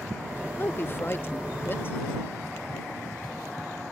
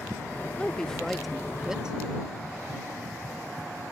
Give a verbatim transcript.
Don't be frightened of it.